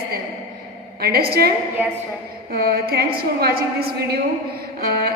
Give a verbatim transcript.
them. Understand? Yes, sir. Uh, thanks for watching this video. Uh,